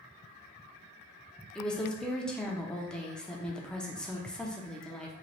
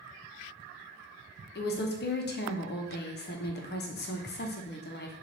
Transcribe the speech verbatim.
It was those very terrible old days that made the present so excessively delightful.